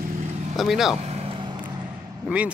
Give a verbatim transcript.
let me know. In the meantime,